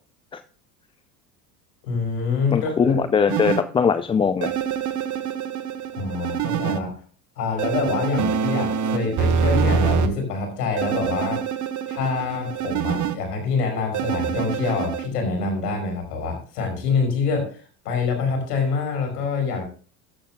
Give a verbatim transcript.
อืมมันก็คือคุ้มอ่ะเดินเดินแบบตั้งหลายชั่วโมงเลยอ๋อเข้าใจละอ่าแล้วแบบว่าอย่างพี่อ่ะเคยไปเที่ยวที่ไหนแล้วรู้สึกประทับใจแล้วแบบว่าถ้าผมอะอยากให้พี่แนะนำสถานที่ท่องเที่ยวพี่จะแนะนำได้ไหมครับแบบว่าสถานที่หนึ่งที่แบบไปแล้วประทับใจมากแล้วก็อยาก